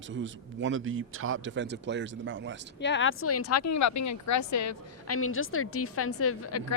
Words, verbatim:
So who's one of the top defensive players in the Mountain West. Yeah, absolutely. And talking about being aggressive, I mean, just their defensive aggression.